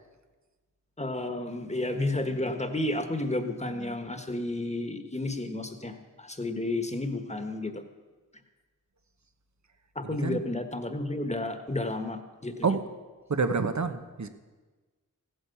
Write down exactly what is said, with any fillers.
Um, ya bisa dibilang, tapi aku juga bukan yang asli ini sih, maksudnya asli dari sini bukan gitu. Aku Ini kan, juga pendatang, tapi maksudnya udah udah lama jatuhnya. oh, udah berapa tahun?